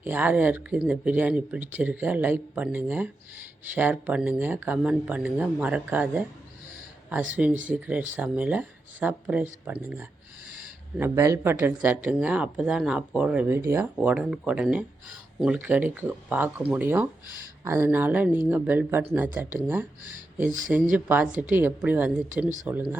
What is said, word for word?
யார் யாருக்கு இந்த பிரியாணி பிடிச்சிருக்க லைக் பண்ணுங்கள், ஷேர் பண்ணுங்கள், கமெண்ட் பண்ணுங்கள். மறக்காத அஸ்வின் சீக்ரெட் சமையலை சப்ஸ்கிரைப் பண்ணுங்கள். நான் பெல் பட்டன் தட்டுங்க. அப்போ தான் நான் போடுற வீடியோ உடனுக்குடனே உங்களுக்கு கிடைக்கும், பார்க்க முடியும். அதனால் நீங்கள் பெல் பட்டனை தட்டுங்க. இது செஞ்சு பார்த்துட்டு எப்படி வந்துச்சுன்னு சொல்லுங்கள்.